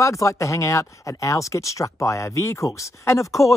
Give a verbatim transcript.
bugs like to hang out and owls get struck by our vehicles. And of course,